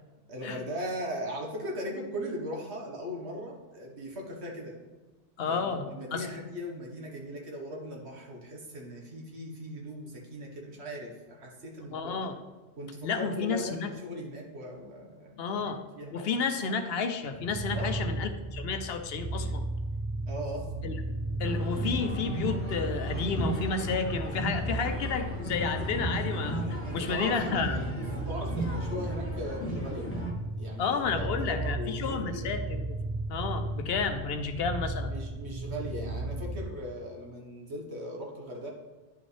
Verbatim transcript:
الغردقه على فكره تقريبا كل اللي بيروحها لاول مره بيفكر فيها كده. اه المدينه اصل هاديه ومدينه جميله كده قريب من البحر، وتحس ان في في في هدوء وسكينه كده، مش عارف حسيت الموضوع ده. اه كنت لا فكرت وفي والله ناس اكمل هناك. شغلي هناك و- واكمل اه فيها. وفي ناس هناك عايشه، في ناس هناك عايشه اه من ألف وتسعمية وتسعة وتسعين اصلا. اه اه ال... ال... وفي في بيوت آه، قديمه، وفي مساكن، وفي حاجه، في حاجات كده زي عندنا عادي، ما مش مدينه. اه انت تعرف ان الشقق هناك مش غاليه، اه ما يعني انا بقول لك في شغل مش مساكن. اه بكام؟ رينج كام مثلا؟ مش مش غاليه. يعني انا فاكر آه، لما نزلت آه، رحت الغردقه،